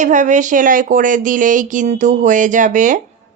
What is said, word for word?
এইভাবে সেলাই করে দিলেই কিন্তু হয়ে যাবে।